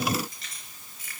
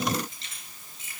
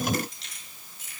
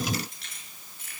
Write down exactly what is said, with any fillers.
(no speech)